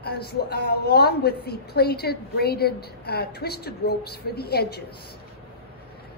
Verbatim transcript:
as uh, along with the plaited, braided, uh, twisted ropes for the edges.